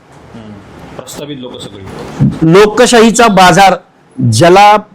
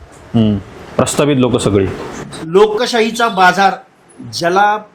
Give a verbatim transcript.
प्रस्तावित लोक सगळी लोकशाहीचा बाजार ज्याला